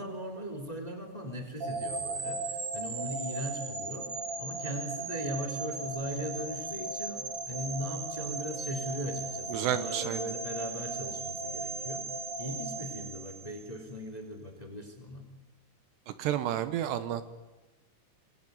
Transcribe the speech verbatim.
Normalde uzaylılardan falan nefret ediyor böyle. Hani onları iğrenç buluyor. Ama kendisi de yavaş yavaş uzaylıya dönüştüğü için hani ne yapacağını biraz şaşırıyor açıkçası. Güzelmiş, aynen. Uzaylılarla beraber çalışması gerekiyor. İlginç bir filmdi bak. Belki hoşuna gidebilir. Bakabilirsin ona. Bakarım abi, anlat.